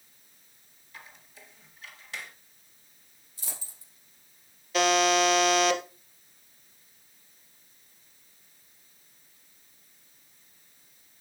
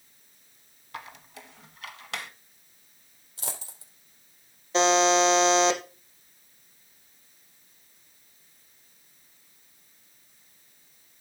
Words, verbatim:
(no speech)